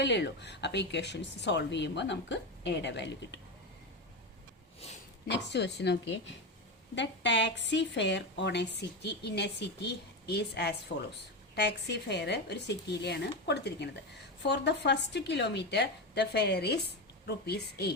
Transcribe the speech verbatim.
അല്ലേ ഉള്ളൂ. അപ്പൊ ഇക്വേഷൻസ് സോൾവ് ചെയ്യുമ്പോൾ നമുക്ക് എയുടെ വാല്യൂ കിട്ടും. നെക്സ്റ്റ് ക്വസ്റ്റ്യൻ നോക്കിയേ. The taxi fair on A city in A city is as follows. Taxi fair ഒരു സിറ്റിയിലാണ് കൊടുത്തിരിക്കുന്നത്. For the first kilometre the fair is rupees eight.